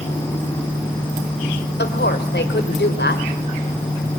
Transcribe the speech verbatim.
Of course, they couldn't do that.